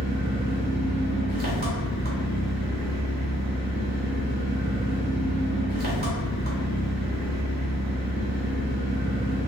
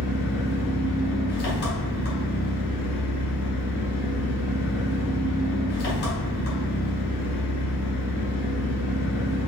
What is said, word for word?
(no speech)